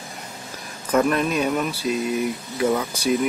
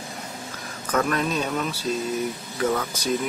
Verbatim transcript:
karena ini emang si Galaxy ini